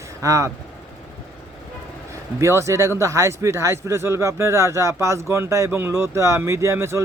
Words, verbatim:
হ্যাঁ বিকজ এটা কিন্তু হাই স্পিড হাই স্পিডে চলবে আপনার পাঁচ ঘন্টা এবং লো মিডিয়ামে চলবে